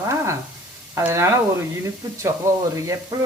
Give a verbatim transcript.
அதனால் ஒரு இனிப்பு சுவை ஒரு எப்படி